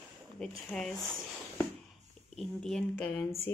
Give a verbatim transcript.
which has Indian currency